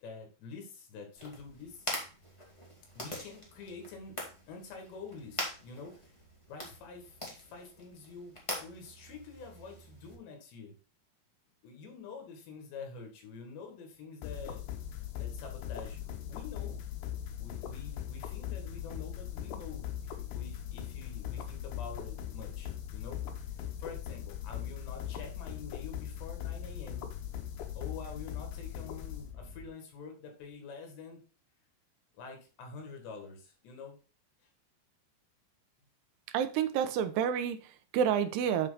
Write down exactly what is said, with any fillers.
that list, that to-do list, we can create an anti-goal list, you know? Write five, five things you will strictly avoid to do next year. You know the things that hurt you, you know the things that, that sabotage you. We know, we, we, we think that we don't know, but we know we, if you, we think about it much, you know? For example, I will not check my email before nine A M Or I will not take on a freelance work that pay less than like a hundred dollars, you know? I think that's a very good idea.